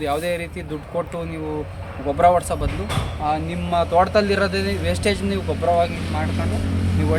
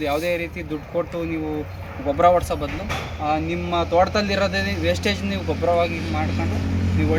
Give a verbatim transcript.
ಯಾವುದೇ ರೀತಿ ದುಡ್ಡು ಕೊಟ್ಟು ನೀವು ಗೊಬ್ಬರ ಹೊಡ್ಸೋ ಬದಲು ನಿಮ್ಮ ತೋಟದಲ್ಲಿರೋದೇ ವೇಸ್ಟೇಜ್ ನೀವು ಗೊಬ್ಬರವಾಗಿ ಮಾಡ್ಕೊಂಡು ನೀವು